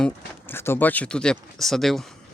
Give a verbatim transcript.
Хто бачив, тут я садив